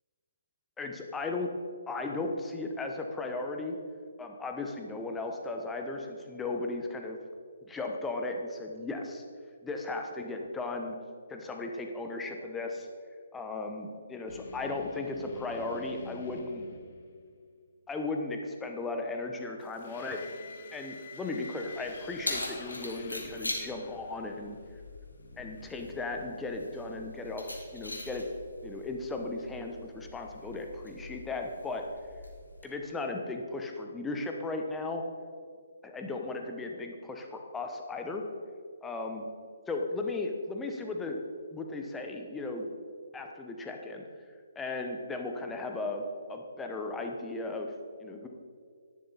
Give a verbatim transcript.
It's I don't I don't see it as a priority. Um, obviously, no one else does either, since nobody's kind of jumped on it and said, yes, this has to get done. Can somebody take ownership of this? Um, you know, so I don't think it's a priority. I wouldn't I wouldn't expend a lot of energy or time on it. And let me be clear, I appreciate that you're willing to kind of jump on it and and take that and get it done and get it off, you know, get it, you know, in somebody's hands with responsibility. I appreciate that. But if it's not a big push for leadership right now, I don't want it to be a big push for us either. Um, so let me let me see what the what they say, you know, after the check-in, and then we'll kind of have a, a better idea of, you know, who